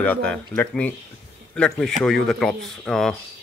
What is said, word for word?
जाता है। Let me let me show you the crops.